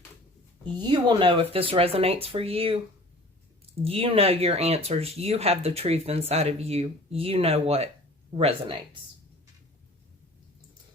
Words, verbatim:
You will know if this resonates for you. You know your answers. You have the truth inside of you. You know what resonates.